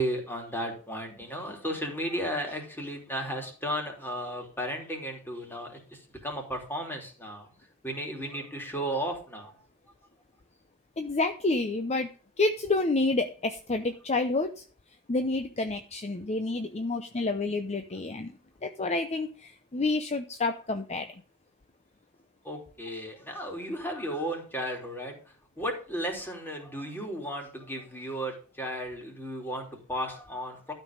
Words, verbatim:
on that point. You know, social media actually now has turned uh, parenting into, now it's become a performance now. We need we need to show off now. Exactly, but kids don't need aesthetic childhoods. They need connection, they need emotional availability, and that's what I think we should stop comparing. Okay, now you have your own childhood, right? What lesson uh, do you want to give your child? Do you want to pass on from